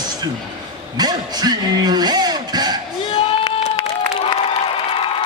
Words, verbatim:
Marching Wildcats!